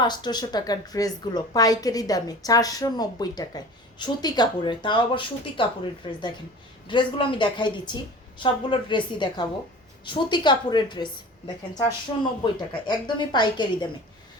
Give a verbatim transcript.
আটশোশো টাকার ড্রেসগুলো পাইকারি দামে চারশো নব্বই টাকায় সুতি কাপড়ের, তাও আবার সুতি কাপড়ের ড্রেস। দেখেন ড্রেসগুলো আমি দেখাই দিচ্ছি, সবগুলো ড্রেসই দেখাবো। সুতি কাপড়ের ড্রেস দেখেন চারশো নব্বই টাকায় একদমই পাইকারি দামে।